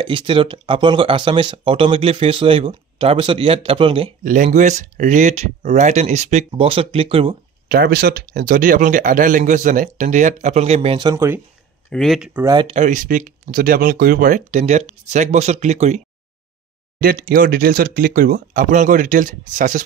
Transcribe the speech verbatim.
ষ্টেটত আপোনালোকৰ Assamese automatically face হৈ আহিব তাৰ পিছত ইয়াত আপোনালোকে language read right and speak বক্সত ক্লিক কৰিব তাৰ পিছত যদি আপোনালোকে আদাৰ ল্যাঙ্গুৱেজ জানে তেন্তে ইয়াত আপোনালোকে মেনশন কৰি ৰিড ৰাইট আৰু স্পিক যদি আপোনালোকে কৰিব পাৰে তেন্তে ইয়াত চেক বক্সত ক্লিক কৰি ইয়াত ইয়োৰ ডিটেইলছত ক্লিক কৰিব আপোনালোকৰ ডিটেইলছ সাকসেসফুল